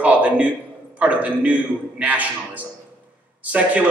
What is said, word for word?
called the new part of the new nationalism. Secular